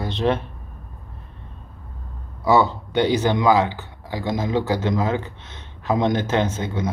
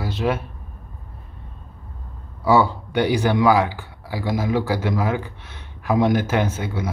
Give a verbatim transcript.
Oh, there is a mark. I'm gonna look at the mark. How many times I'm gonna